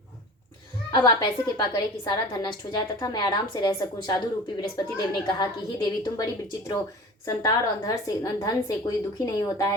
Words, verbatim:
अब आप ऐसे कृपा करें कि सारा धन नष्ट हो जाए तथा मैं आराम से रह सकूं। साधु रूपी बृहस्पति देव ने कहा कि हे देवी, तुम बड़ी विचित्र हो। संतान और धन से धन से कोई दुखी नहीं होता है,